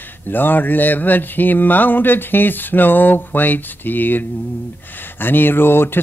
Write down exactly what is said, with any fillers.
Lord Levity mounted his snow-white steed, and he rode to